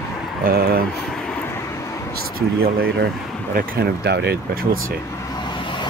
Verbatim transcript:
uh, studio later, but I kind of doubt it, but we'll see.